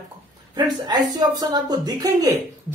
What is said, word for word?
friends ऐसे option आपको दिखेंगे